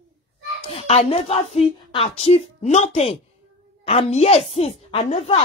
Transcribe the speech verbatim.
I never feel achieve nothing. I'm here since I never